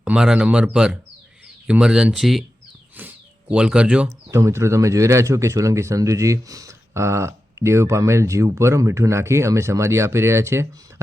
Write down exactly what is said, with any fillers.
અમારા નંબર પર emergency call કરજો. તો મિત્રો તમે જોઈ રહ્યા છો કે સોલંકી સંધુજી દેવ પામેલ જીવ ઉપર મીઠું નાખી અમે સમાધિ આપી રહ્યા છીએ.